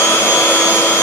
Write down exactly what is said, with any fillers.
(no speech)